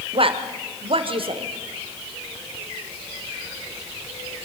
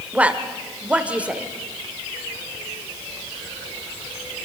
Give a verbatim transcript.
Well, what do you say?